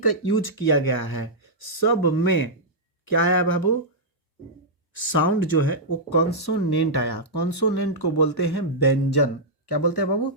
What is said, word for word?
का यूज किया गया है, सब में क्या आया बाबू, साउंड जो है वो कॉन्सोनेंट आया। कॉन्सोनेंट को बोलते हैं व्यंजन। क्या बोलते हैं बाबू,